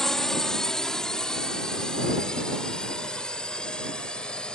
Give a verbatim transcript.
(no speech)